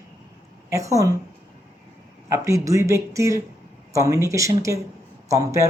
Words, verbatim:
এখন আপনি দুই ব্যক্তির কমিউনিকেশনকে কম্পেয়ার